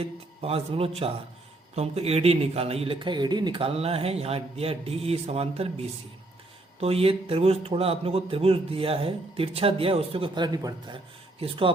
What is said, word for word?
पाँच दशमलव चार, तो हमको ए डी निकालना है। ये लिखा है ए डी निकालना है, यहाँ दिया डी ई समांतर बी सी। तो ये त्रिभुज थोड़ा अपने को त्रिभुज दिया है, तिरछा दिया है, उससे कोई फर्क नहीं पड़ता है। इसको